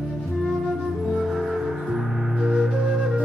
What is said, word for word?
(no speech)